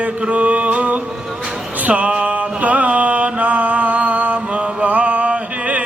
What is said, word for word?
Satnam Waheguru.